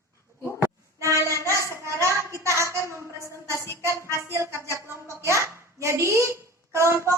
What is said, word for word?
Nah, anak-anak, sekarang kita akan mempresentasikan hasil kerja kelompok ya. Jadi kelompok